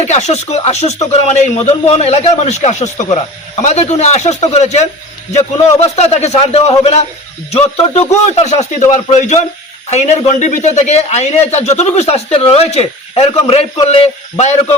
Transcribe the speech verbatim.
আশ্বস্ত করা মানে এই মদনমোহন এলাকার মানুষকে আশ্বস্ত করা। আমাদেরকে উনি আশ্বস্ত করেছেন যে কোনো অবস্থায় তাকে ছাড় দেওয়া হবে না, যতটুকু তার শাস্তি দেওয়ার প্রয়োজন আইনের গণ্ডির ভিতরে থেকে আইনে তার যতটুকু শাস্তি রয়েছে, এরকম রেপ করলে বা এরকম